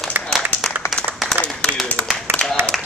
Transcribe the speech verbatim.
Thank you. Wow.